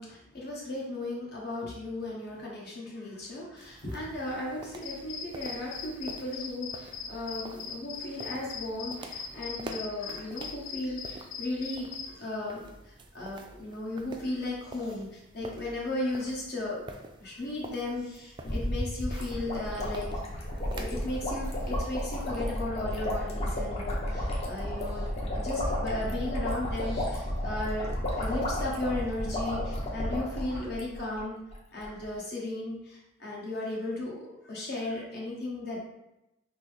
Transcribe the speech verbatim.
It was great knowing about you and your connection to nature. And uh, I would say definitely there are few people who um, who feel as warm and uh, you know who feel really uh, uh, you know who feel like home. Like whenever you just uh, meet them, it makes you feel uh, like it makes you it makes you forget about all your worries and uh, uh, you know just uh, being around them uh, lifts up your energy and you feel very calm and uh, serene and you are able to uh, share anything that